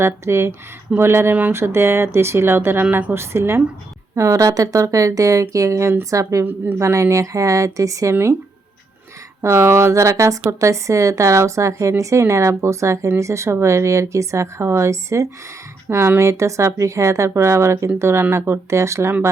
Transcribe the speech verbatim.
রাত্রে ব্রয়লারের মাংস দিয়ে দেশি লাউ দিয়ে রান্না করছিলাম। রাতের তরকারি দিয়ে কি চাপড়ি বানাই নিয়ে খাইতেছি আমি। যারা কাজ করতেছে তারাও চা খেয়ে নিছে, এনারা বউ চা খেয়ে নিছে, সবাই আর কি চা খাওয়া হয়েছে। আমি তো চাপড়ি খাই তারপরে আবার কিন্তু রান্না করতে আসলাম।